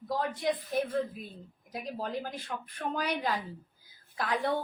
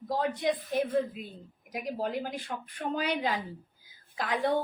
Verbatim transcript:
Gorgeous evergreen, এটাকে বলে মানে সব সময়ের রানী। কালো